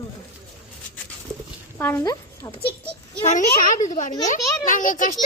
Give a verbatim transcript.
பாருங்க பாருங்க சாப்பிடுது பாருங்க. நாங்க கஷ்ட